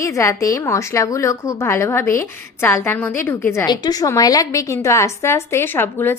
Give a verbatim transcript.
যাতে মশলাগুলো খুব ভালোভাবে চালতার মধ্যে ঢুকে যায়। একটু সময় লাগবে, কিন্তু আস্তে আস্তে সবগুলো